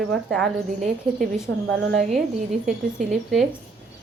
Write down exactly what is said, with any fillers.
পরিবর্তে আলু দিলে খেতে ভীষণ ভালো লাগে। দিয়ে দিচ্ছি একটু চিলি ফ্লেক্স,